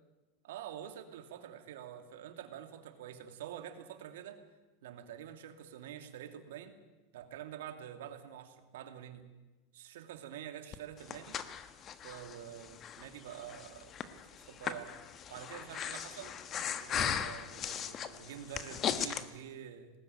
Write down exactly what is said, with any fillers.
اه هو وصلت الفترة الأخيرة، هو في انتر بقاله فترة كويسة، بس هو جات له فترة كده لما تقريبا شركة صينية اشتريته باين. ده الكلام ده بعد بعد ألفين وعشرة بعد مورينيو. الشركة الصينية جت اشترت النادي، والنادي بقى فقراء. وعلى كده مش عارف ايه اللي حصل. جه مدرب جديد، جه